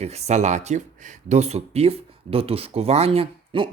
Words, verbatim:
салатів, до супів, до тушкування. Ну,